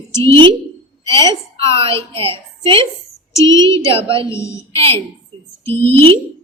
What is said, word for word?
fifteen, F I F, fifty, E E N, fifteen.